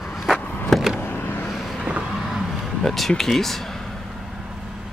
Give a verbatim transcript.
Got two keys.